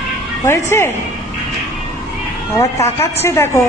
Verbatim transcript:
হয়েছে? আবার তাকাচ্ছে দেখো।